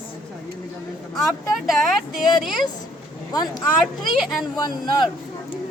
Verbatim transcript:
After that, there is one artery and one nerve.